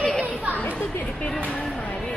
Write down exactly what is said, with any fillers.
Esto tiene pelo muy mal.